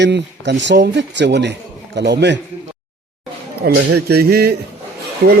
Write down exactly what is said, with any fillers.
in kan som vik chewani kalome ala he ke hi